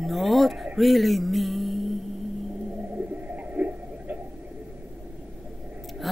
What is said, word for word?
not really me.